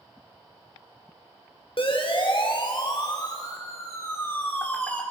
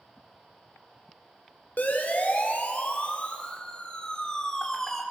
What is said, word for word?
(no speech)